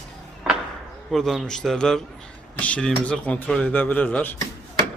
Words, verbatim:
Burada müşteriler işçiliğimizi kontrol edebilirler.